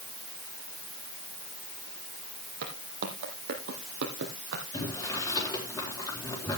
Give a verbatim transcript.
(no speech)